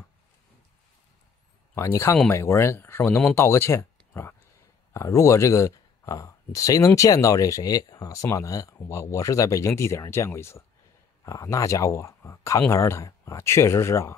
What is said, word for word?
啊，你看看美国人是吧，能不能道个歉是吧？啊，如果这个啊谁能见到这谁啊司马南，我我是在北京地铁上见过一次，啊，那家伙啊侃侃而谈啊，确实是啊